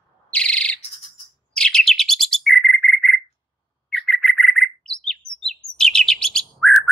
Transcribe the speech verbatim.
(no speech)